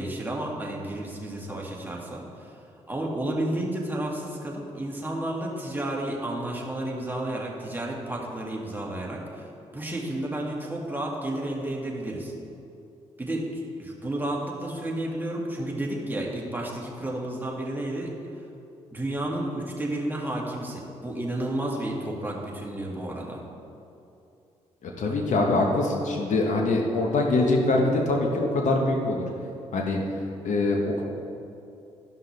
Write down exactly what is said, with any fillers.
değişir ama hani birisi bizi savaşa çağırsa. Ama olabildiğince tarafsız kalıp insanlarla ticari anlaşmalar imzalayarak, ticaret paktları imzalayarak bu şekilde bence çok rahat gelir elde edebiliriz. Bir de bunu rahatlıkla söyleyebiliyorum çünkü dedik ya ilk baştaki kuralımızdan biri neydi? Dünyanın üçte birine hakimsin. Bu inanılmaz bir toprak bütünlüğü bu arada. Ya tabii ki abi haklısın. Şimdi hani oradan gelecek vergi de tabii ki o kadar büyük olur. Hani e, o